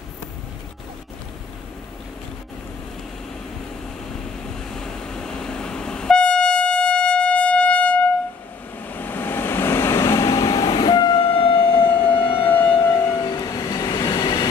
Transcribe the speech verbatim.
(no speech)